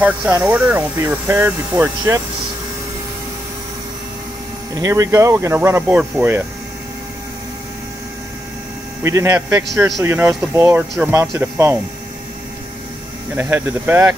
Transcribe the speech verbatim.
Parts on order and will be repaired before it ships. And here we go. We're going to run a board for you. We didn't have fixtures, so you'll notice the boards are mounted to foam. I'm going to head to the back.